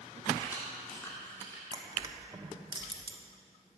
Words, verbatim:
(no speech)